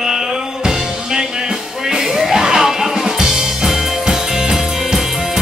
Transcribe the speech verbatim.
Make me